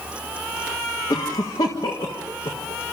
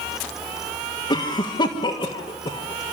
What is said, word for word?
(no speech)